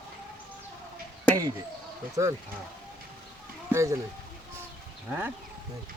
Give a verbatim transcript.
এই যে চল হ্যাঁ এই যে না হ্যাঁ